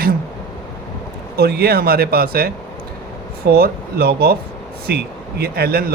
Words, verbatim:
और ये हमारे पास है फोर लॉग ऑफ सी, ये एल एन